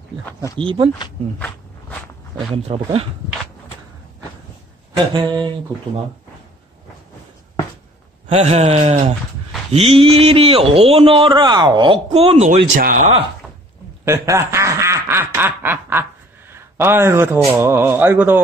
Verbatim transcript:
laki ibon. Hmm. Ayan, trouble ka. Hehe, 부뚜막. 헤헤, 이리 오너라, 얻고 놀자. 아이고, 더워. 아이고, 더워.